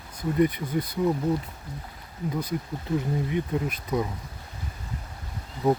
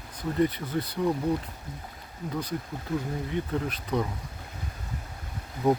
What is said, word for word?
Судячи з усього, був досить потужний вітер і шторм. Бо